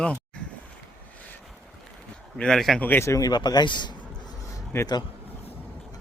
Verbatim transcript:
ano. Binalikan ko guys yung iba pa guys. Dito.